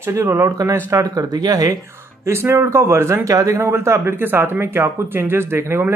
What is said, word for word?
चलिए roll out करना start कर दिया है। इस नोड का वर्जन क्या देखने को मिलता है, अपडेट के साथ में क्या कुछ चेंजेस देखने को मिले